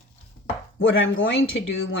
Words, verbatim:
what I'm going to do when